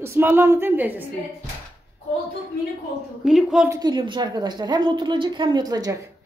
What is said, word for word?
Ismarlandı değil mi teyzesi? Evet. Koltuk, mini koltuk. Mini koltuk geliyormuş arkadaşlar. Hem oturulacak hem yatılacak.